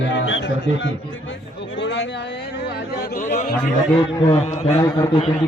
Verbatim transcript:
आणि लगेच चढाई करते